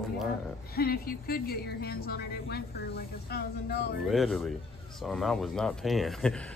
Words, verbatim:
Online. And if you could get your hands on it, it went for like a thousand dollars. Literally. So I was not paying.